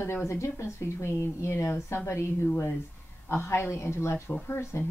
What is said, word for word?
So there was a difference between, you know, somebody who was a highly intellectual person